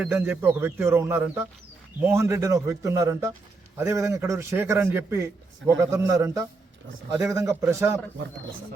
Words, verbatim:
రెడ్డి అని చెప్పి ఒక వ్యక్తి ఎవరో ఉన్నారంట, మోహన్ రెడ్డి అని ఒక వ్యక్తి ఉన్నారంట, అదేవిధంగా ఇక్కడ శేఖర్ అని చెప్పి ఒక అతను ఉన్నారంట, అదేవిధంగా ప్రశాంత్